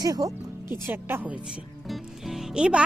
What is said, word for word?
হোক কিছু একটা হয়েছে। এবার